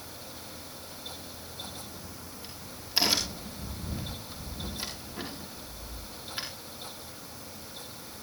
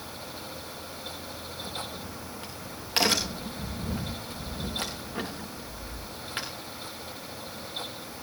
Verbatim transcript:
(no speech)